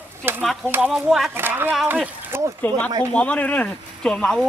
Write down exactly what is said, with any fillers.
Chuột mà thùng máu mà vô á cái nào đi ao đi. Chuột mà thùng máu mà đi đi. Chuột máu